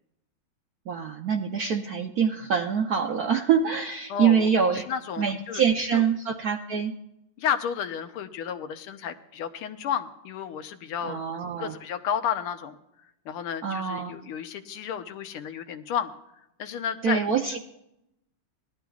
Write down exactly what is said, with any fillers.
哇，那你的身材一定很好了，因哦，为有我是那种每就是就健身、喝咖啡。亚洲的人会觉得我的身材比较偏壮，因为我是比较个子比哦。较高大的那种，然后呢，就是有哦。有一些肌肉就会显得有点壮。但是呢，在对，我喜